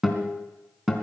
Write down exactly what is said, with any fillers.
(no speech)